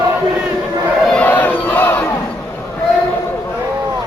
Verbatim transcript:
(no speech)